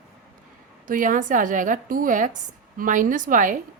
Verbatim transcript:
तो यहाँ से आ जाएगा टू एक्स माइनस वाई